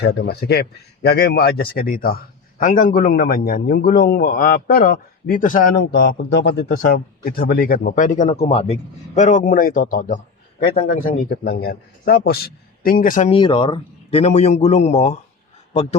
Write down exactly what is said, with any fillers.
masyado masikip. Gagawin mo, adjust ka dito. Hanggang gulong naman yan. Yung gulong mo, uh, pero dito sa anong to, pag dapat ito sa, ito sa balikat mo, pwede ka nang kumabig. Pero wag mo na ito todo. Kahit hanggang isang ikot lang yan. Tapos, tingga sa mirror, tinan mo yung gulong mo. Pag